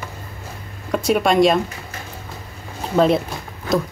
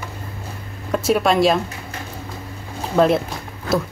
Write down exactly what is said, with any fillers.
kecil panjang. Coba lihat tuh,